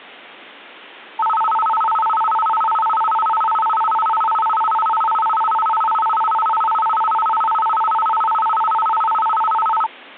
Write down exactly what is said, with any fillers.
(no speech)